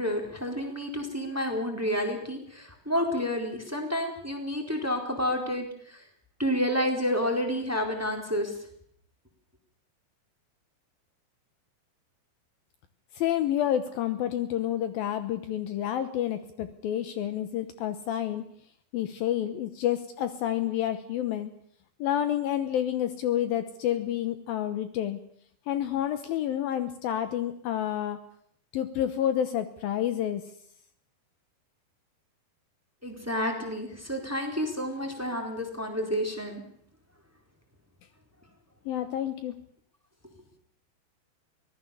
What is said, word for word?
helping me to see my own reality more clearly. Sometimes you need to talk about it to realize you already have an answers. Same here, it's comforting to know the gap between reality and expectation isn't a sign we fail, it's just a sign we are human, learning and living a story that's still being uh, written. And honestly, you know, I'm starting uh, to prefer the surprises. Exactly. So thank you so much for having this conversation. Yeah, thank you.